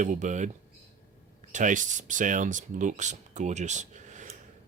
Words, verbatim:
bird. Tastes, sounds, looks gorgeous.